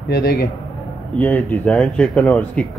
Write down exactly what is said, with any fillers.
ये देखें, ये डिज़ाइन चेक करें और इसकी